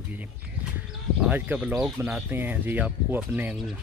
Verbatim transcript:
जी आज का ब्लॉग बनाते हैं जी आपको अपने